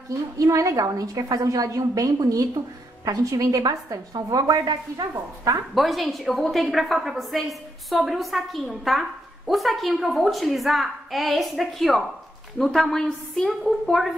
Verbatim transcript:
E não é legal, né? A gente quer fazer um geladinho bem bonito pra gente vender bastante. Então vou aguardar aqui e já volto, tá? Bom, gente, eu voltei aqui pra falar pra vocês sobre o saquinho, tá? O saquinho que eu vou utilizar é esse daqui, ó. No tamanho cinco por